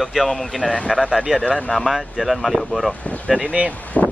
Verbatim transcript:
Jogja memungkinkan ya, karena tadi adalah nama Jalan Malioboro. Dan ini